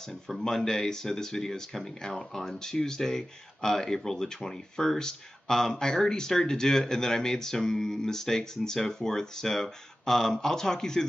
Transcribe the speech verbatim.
lesson from Monday, so this video is coming out on Tuesday, uh, April the twenty-first. Um, I already started to do it, and then I made some mistakes and so forth, so um, I'll talk you through